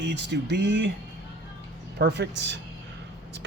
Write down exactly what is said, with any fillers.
needs to be perfect.